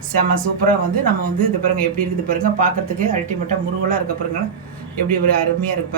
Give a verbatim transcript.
செம சூப்பராக வந்து நம்ம வந்து இது பாருங்கள் எப்படி இருக்குது பாருங்கள், பார்க்குறதுக்கு அல்டிமேட்டாக முருகலாக இருக்க பாருங்க, எப்படி ஒரு அருமையாக இருக்கு.